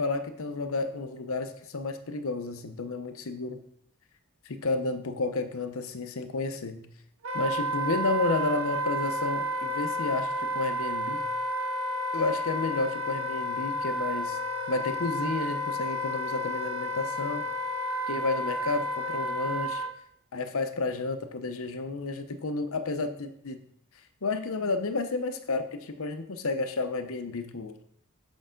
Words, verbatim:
falar que tem uns lugar, uns lugares que são mais perigosos, assim, então não é muito seguro ficar andando por qualquer canto assim sem conhecer. Mas, tipo, vem dar uma olhada lá na localização e ver se acha, tipo, um Airbnb. Eu acho que é melhor, tipo, um Airbnb, que é mais. Vai ter cozinha, a gente consegue economizar também na alimentação. Quem vai no mercado, compra uns lanches, aí faz pra janta, poder jejum, e a gente, quando, apesar de, de- Eu acho que na verdade nem vai ser mais caro, porque, tipo, a gente consegue achar um Airbnb por.